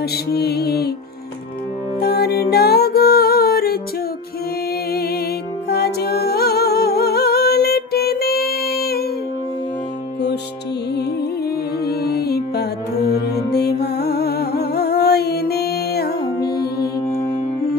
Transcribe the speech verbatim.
তার ডাগর চোখে কাজল টেনে কোষ্ঠী পাথর দেওয়া